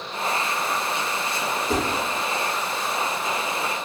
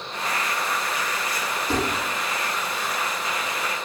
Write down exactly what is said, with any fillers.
(no speech)